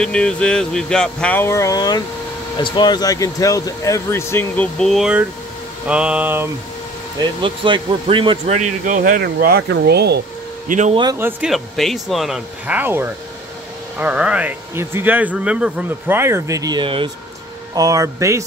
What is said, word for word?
Good news is we've got power on, as far as I can tell, to every single board. Um, it looks like we're pretty much ready to go ahead and rock and roll. You know what? Let's get a baseline on power. All right. If you guys remember from the prior videos, our base